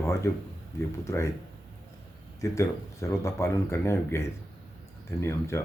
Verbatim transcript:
भावाचे जे पुत्र आहेत ते तर सर्वथा पालन करण्यायोग्य आहेत. त्यांनी आमच्या